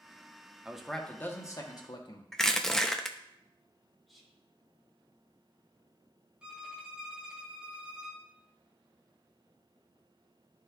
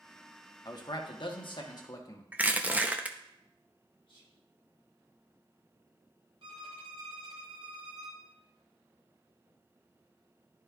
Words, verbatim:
I was perhaps a dozen seconds collecting.